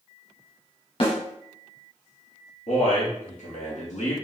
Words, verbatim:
"Boy," he commanded, "leave